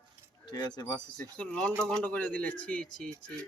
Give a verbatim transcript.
ঠিক আছে বসেছি লন্ড ভন্ড করে দিলে ছি ছি ছি